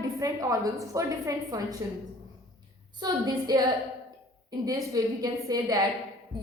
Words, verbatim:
different organs for different functions. So this uh, in this way we can say that